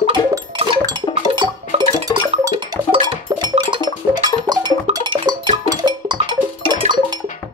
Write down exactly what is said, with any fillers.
(no speech)